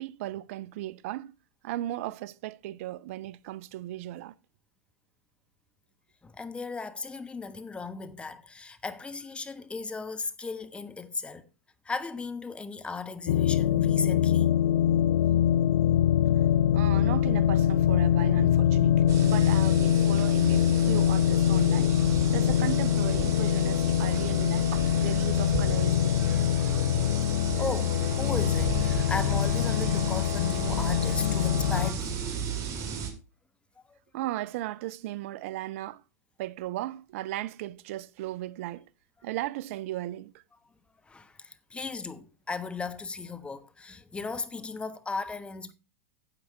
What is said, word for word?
people who can create art. I'm more of a spectator when it comes to visual art. And there is absolutely nothing wrong with that. Appreciation is a skill in itself. Have you been to any art exhibition recently? Uh, not in a person for a while, unfortunately, but I have been following a few artists online. There's a contemporary impressionist I really like. Their use of color is brilliant. Oh, who is it? I'm always on the lookout for new artists to inspire me. Ah, it's an artist named Elena Petrova. Her landscapes just glow with light. I will have to send you a link. Please do. I would love to see her work. You know, speaking of art and ins-